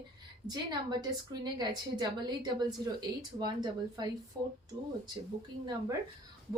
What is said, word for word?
যে নাম্বারটা স্ক্রিনে গেছে double eight double zero eight one double five four two হচ্ছে বুকিং নাম্বার।